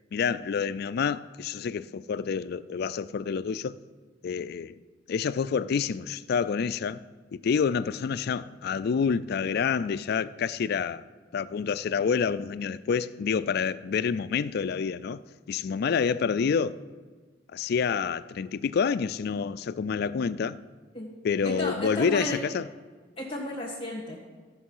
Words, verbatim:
Mirá, lo de mi mamá, que yo sé que fue fuerte, va a ser fuerte lo tuyo, eh, ella fue fuertísimo, yo estaba con ella, y te digo, una persona ya adulta, grande, ya casi era, estaba a punto de ser abuela unos años después, digo, para ver el momento de la vida, ¿no? Y su mamá la había perdido hacía treinta y pico años, si no saco mal la cuenta, pero esto, esto volver a muy, esa casa... Esto es muy reciente.